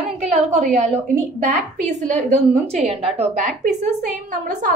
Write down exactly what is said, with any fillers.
നിങ്ങൾക്ക് എല്ലാവർക്കും അറിയാലോ. ഇനി ബാക്ക് പീസിൽ ഇതൊന്നും ചെയ്യണ്ട കേട്ടോ. ബാക്ക് പീസ് സെയിം നമ്മൾ